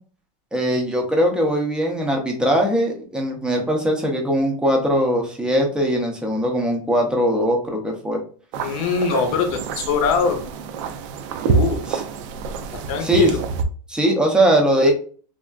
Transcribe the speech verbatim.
Eh, yo creo que voy bien en arbitraje. En el primer parcial saqué como un cuatro siete y en el segundo como un cuatro dos creo que fue. Mm, no, pero tú estás sobrado. Uh, estás Sí, tranquilo. sí, o sea, lo de